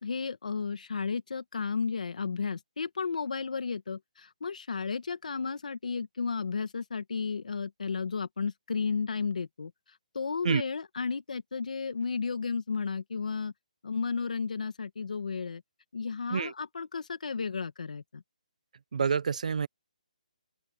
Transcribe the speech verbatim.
हे अ, शाळेचं काम जे आहे, अभ्यास, ते पण मोबाईलवर येतं. मग शाळेच्या कामासाठी किंवा अभ्यासासाठी अ, त्याला जो आपण स्क्रीन टाईम देतो, तो हं, वेळ आणि त्याचं जे व्हिडिओ गेम्स म्हणा किंवा मनोरंजनासाठी जो वेळ आहे, ह्या हं. आपण कसं काय वेगळा करायचा? बघा कसं आहे